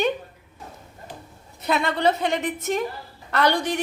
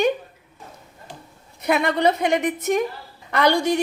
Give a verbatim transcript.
ফেনাগুলো ফেলে দিচ্ছি, আলু দিয়ে